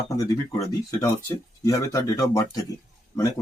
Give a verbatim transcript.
আপনাদের রিপিট করে দিই, সেটা হচ্ছে কিভাবে তার ডেট অফ বার্থ থেকে মানে